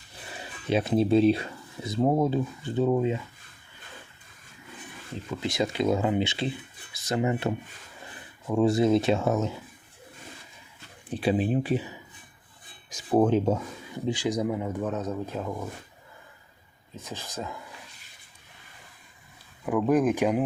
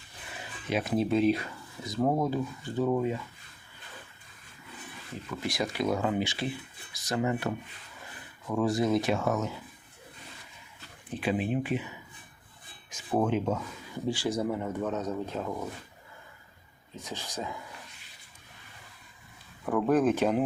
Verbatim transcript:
як ніби ріг з молоду, здоров'я. І по п'ятдесят кілограм мішки з цементом грузили, тягали. І каменюки з погріба. Більше за мене в два рази витягували. І це ж все робили, тягнули.